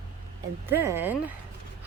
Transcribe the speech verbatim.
And then